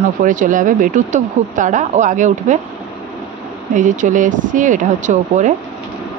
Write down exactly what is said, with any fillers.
ওপরে চলে যাবে। বেটুর তো খুব তাড়া, ও আগে উঠবে। এই যে চলে এসেছি, এটা হচ্ছে ওপরে।